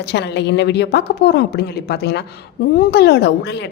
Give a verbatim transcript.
சேனலில் என்ன வீடியோ பார்க்க போகிறோம் அப்படின்னு சொல்லி பார்த்தீங்கன்னா, உங்களோட உடல் எடை